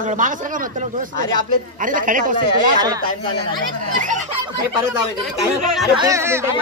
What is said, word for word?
मागा सर का मतलब दोस्त अरे आपले अरे खडे टोस्ट टाइम झाला हे परत जावे अरे